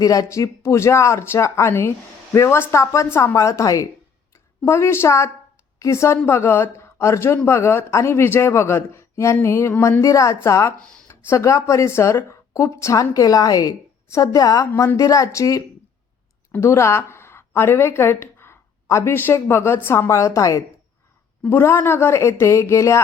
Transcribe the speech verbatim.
मंदिराची पूजा अर्चा आणि व्यवस्थापन सांभाळत आहे. भविष्यात किसन भगत, अर्जुन भगत आणि विजय भगत यांनी मंदिराचा सगळा परिसर खूप छान केला आहे. सध्या मंदिराची धुरा ॲडव्होकेट अभिषेक भगत सांभाळत आहेत. बुऱ्हाणनगर येथे गेल्या